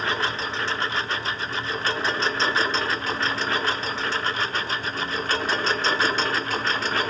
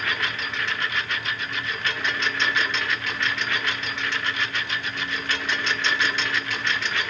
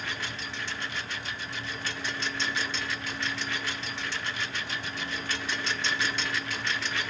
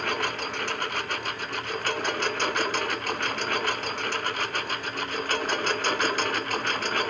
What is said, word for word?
(no speech)